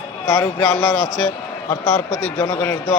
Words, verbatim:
তার উপরে আল্লাহর আছে আর তার প্রতি জনগণের দোয়া।